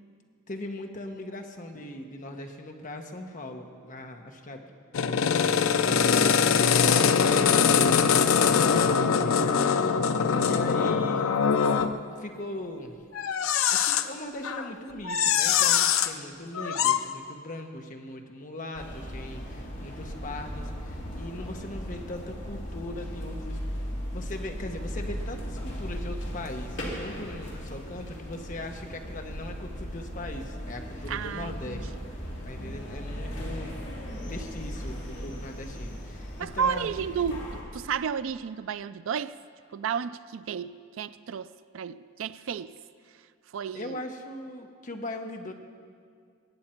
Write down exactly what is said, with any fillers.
teve muita migração de, de nordestino para São Paulo, na, acho que na... ficou... Assim, o nordestino é muito misto, né? Então tem muito negros, muito brancos, tem muito mulatos, tem muitos pardos, e não, você não vê tanta cultura de outros... Você vê, quer dizer, você vê tantas culturas de outros países, no seu canto, que você acha que aquilo ali não é cultura de outros países, é a cultura ah. do Nordeste. Tá entendendo? É muito mestiço o cultura nordestino. Mas então, qual a origem do... Tu sabe a origem do Baião de Dois? Tipo, da onde que veio? Quem é que trouxe pra aí? Quem é que fez? Foi... Eu acho que o Baião de Dois...